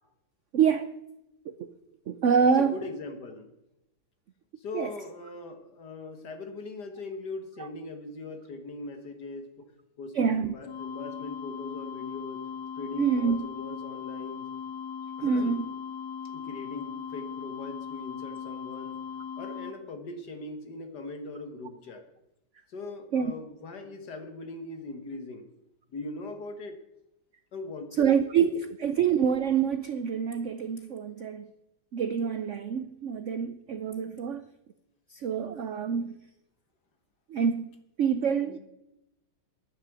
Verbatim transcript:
Yeah. It's a Uh, good example. So, yes. uh, uh, cyberbullying also includes sending abusive or threatening messages, po- posting Yeah. emba- embarrassment photos or videos, spreading false Hmm. rumors online, Hmm. creating fake profiles to insult someone, or and a public shamings in a comment or a group chat. So, Yeah. uh, why is cyberbullying is increasing? Do you know about it? Or want So to? I think I think more and more children are getting phones and getting online more than ever before. So um, and people